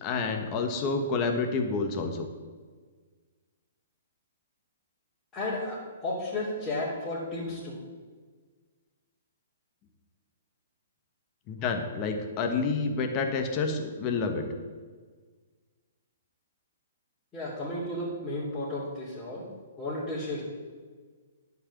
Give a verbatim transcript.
and also collaborative goals also. Done. Like early beta testers will love it.